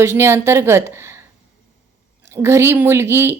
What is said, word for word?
योजनेअंतर्गत घरी मुलगी